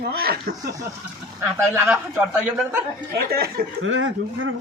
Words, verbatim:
À từ lần á, tròn tay vô đứng tới.